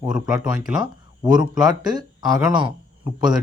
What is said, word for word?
ஒரு பிளாட் வாங்கிக்கலாம். ஒரு பிளாட்டு அகலம் முப்பது அடி